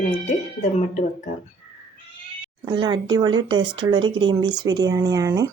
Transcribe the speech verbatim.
Minute ദമ്മിട്ട് വെക്കാം. നല്ല അടിപൊളി ടേസ്റ്റുള്ളൊരു ഗ്രീൻ പീസ് ബിരിയാണിയാണ്.